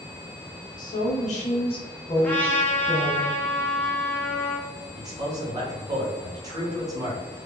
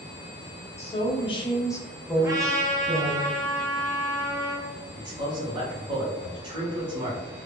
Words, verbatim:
So machines won't kill me. It's also electrical and like true to its mark.